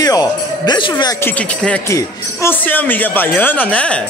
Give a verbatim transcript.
Ó, deixa eu ver aqui o que, que tem aqui. Você, amiga, é baiana, né?